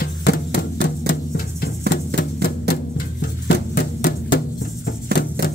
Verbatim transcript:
(no speech)